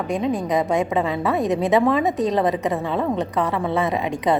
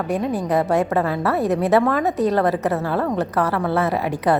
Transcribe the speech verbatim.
அப்படின்னு நீங்கள் பயப்பட வேண்டாம். இது மிதமான தீயில் வறுக்கிறதுனால உங்களுக்கு காரமெல்லாம் அடிக்காது.